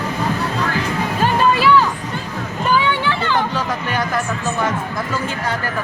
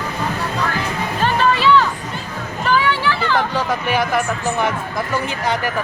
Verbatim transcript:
Yung toyo! Toyo niya, no? Tatlo, tatlo yata, tatlong, tatlong hit ate,